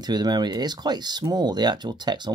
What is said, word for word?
through the memory. It's quite small, the actual text on